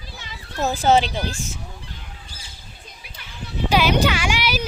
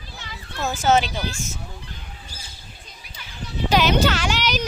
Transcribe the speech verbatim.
ఓ sorry guys, time చాలా అయింది.